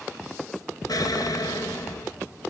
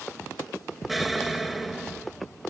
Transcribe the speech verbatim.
(no speech)